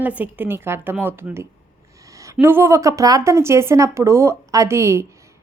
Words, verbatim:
శక్తి నీకు అర్థమవుతుంది. నువ్వు ఒక ప్రార్థన చేసినప్పుడు అది